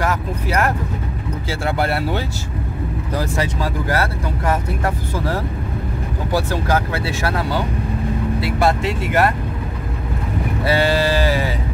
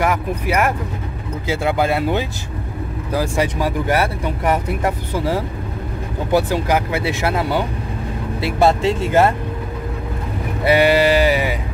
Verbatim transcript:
carro confiável do que trabalhar à noite. Então ele sai de madrugada, então o carro tem que estar funcionando. Não pode ser um carro que vai deixar na mão. Tem que bater e ligar. É...